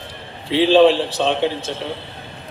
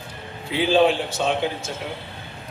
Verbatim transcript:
ఫీల్డ్లో వాళ్ళకి సహకరించటం